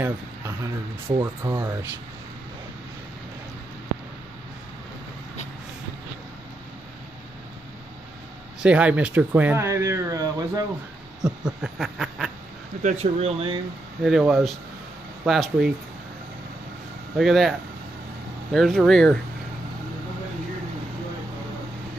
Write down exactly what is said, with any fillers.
have one hundred four cars. Say hi, Mister Quinn. Hi there, uh, Wizzo. Is that your real name? It was. Last week. Look at that. There's the rear.